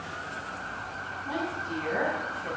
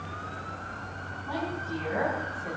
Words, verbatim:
My dear, said